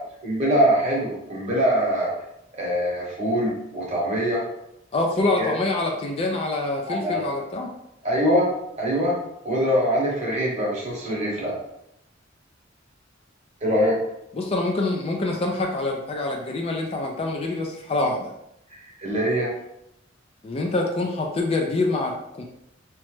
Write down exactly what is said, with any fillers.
قنبلة حلو، قنبلة. آه فول وطعمية. اه، فول على طعميه على بتنجان على فلفل على بتاع. ايوه ايوه، واضرب يا معلم في رغيف بقى، مش نص رغيف لا. ايه رأيك؟ بص، انا ممكن ممكن اسامحك على حاجه، على الجريمه اللي انت عملتها من غيري، بس في حاله واحده. اللي هي. ان انت تكون حطيت جرجير مع